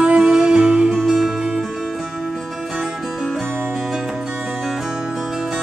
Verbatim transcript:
(no speech)